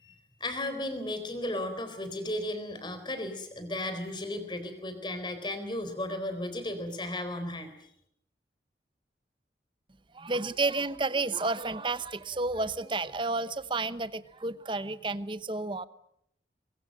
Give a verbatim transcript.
I have been making a lot of vegetarian uh, curries. They are usually pretty quick and I can use whatever vegetables I have on hand. Vegetarian curries are fantastic, so versatile. I also find that a good curry can be so warm.